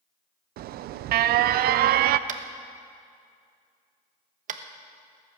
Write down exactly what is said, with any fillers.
(no speech)